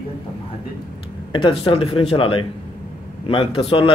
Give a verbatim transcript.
انت هتشتغل ديفرنشال على ايه؟ ما انت السؤال